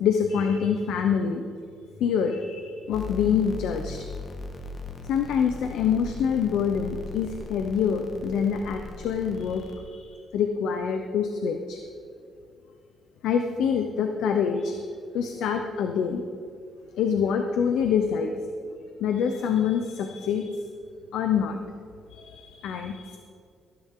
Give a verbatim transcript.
disappointing family, fear of being judged. Sometimes the emotional burden is heavier than the actual work required to switch. I feel the courage to start again is what truly decides whether someone succeeds or not. And